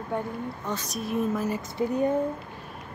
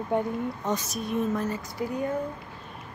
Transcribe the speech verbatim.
Everybody, I'll see you in my next video.